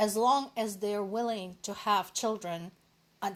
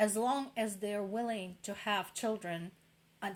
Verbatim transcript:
as long as they're willing to have children